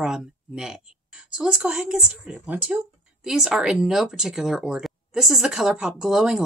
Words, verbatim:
from May. So let's go ahead and get started. One, two. These are in no particular order. This is the ColourPop Glowing